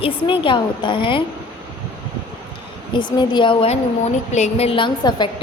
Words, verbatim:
इसमें क्या होता है, इसमें दिया हुआ है निमोनिक प्लेग में लंग्स अफेक्टेड